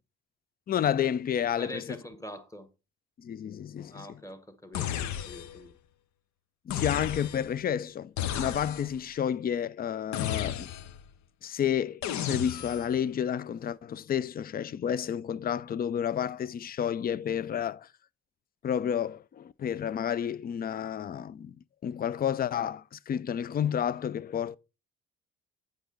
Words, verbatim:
non adempie alle prestazioni. contratto. Sì, sì, sì, sì, sì, ah, sì. ok, ok, ho capito. Sia anche per recesso. Una parte si scioglie uh, se previsto dalla legge o dal contratto stesso, cioè ci può essere un contratto dove una parte si scioglie per uh, proprio per magari una, un qualcosa scritto nel contratto che porta